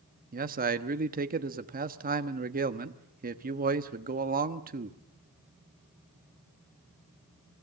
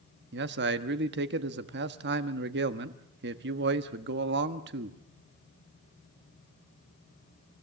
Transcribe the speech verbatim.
Yes, I'd really take it as a pastime and regalement if you boys would go along too.